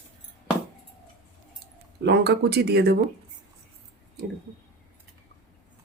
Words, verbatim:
লঙ্কা কুচি দিয়ে দেবো।